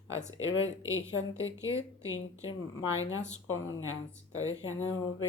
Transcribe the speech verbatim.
আচ্ছা, এবার এইখান থেকে তিনটে মাইনাস কমন আনছি, তাহলে এখানে হবে